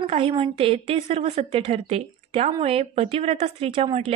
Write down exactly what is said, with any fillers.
काही म्हणते ते सर्व सत्य ठरते. त्यामुळे पतिव्रता स्त्रीच्या म्हटल्या